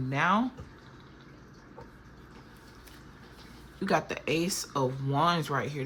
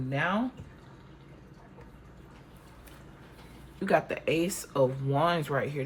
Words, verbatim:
Now, you got the Ace of Wands right here.